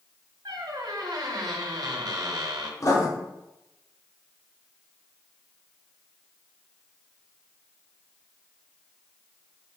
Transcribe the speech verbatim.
(no speech)